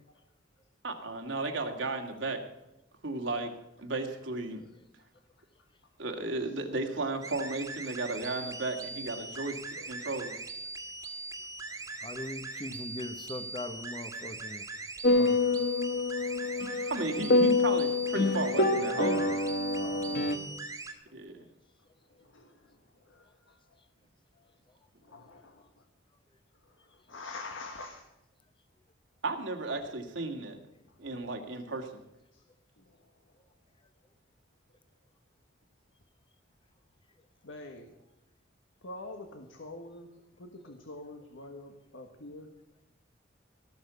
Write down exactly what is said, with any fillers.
Uh-uh, no, they got a guy in the back who, like, basically, uh, they fly in formation. They got a guy in the back, and he got a joystick controller. How do we keep him getting sucked out of the motherfucking? I mean, he, he's probably pretty far away from that home. Yeah. I've never actually seen it in like in person. Babe, put all the controllers, put the controllers right up, up here.